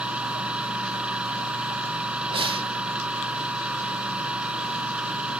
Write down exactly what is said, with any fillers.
(no speech)